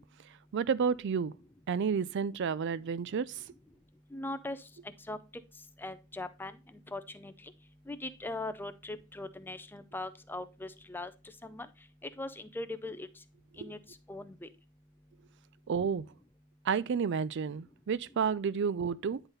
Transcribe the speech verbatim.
What about you? Any recent travel adventures? Not as exotic as Japan, unfortunately. We did a road trip through the national parks out west last summer. It was incredible it's in its own way. Oh, I can imagine. Which park did you go to?